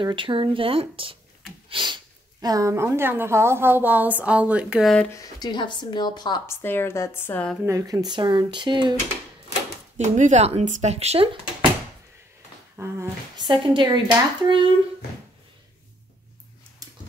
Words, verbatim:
the return vent. Um, on down the hall, hall walls all look good. Do have some nail pops there. That's uh, no concern too. The move out inspection. Uh, secondary bathroom.